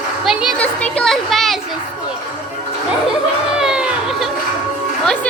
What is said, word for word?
Поліна зникла безвісті. Ось